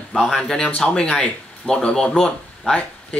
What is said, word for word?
Bảo hành cho anh em sáu mươi ngày, một đổi một luôn. Đấy, thì